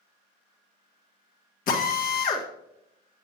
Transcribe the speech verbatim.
(no speech)